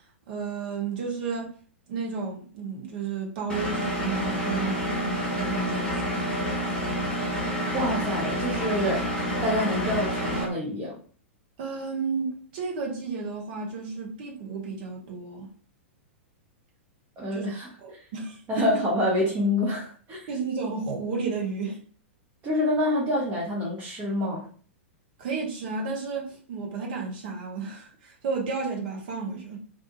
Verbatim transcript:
嗯、呃，就是那种嗯，就是刀的哇塞，就是大家能叫什么样的语言？嗯，这个季节的话，就是辟谷比较多，就呃，是好吧，没听过。就是那种湖里的鱼，就是它那它钓起来，它能吃吗？可以吃啊，但是我不太敢杀我，所以我钓起来就把它放回去了。